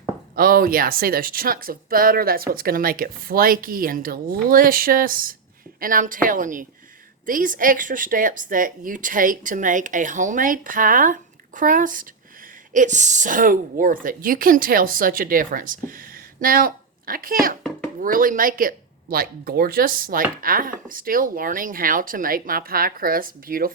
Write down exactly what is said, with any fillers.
Oh yeah, see those chunks of butter? That's what's going to make it flaky and delicious. And I'm telling you, these extra steps that you take to make a homemade pie crust, it's so worth it. You can tell such a difference. Now, I can't really make it like gorgeous. Like, I'm still learning how to make my pie crust beautiful.